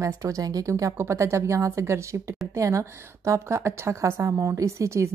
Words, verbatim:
invest हो जाएंगे, क्योंकि आपको पता है जब यहाँ से घर शिफ्ट करते हैं ना तो आपका अच्छा खासा अमाउंट इसी चीज़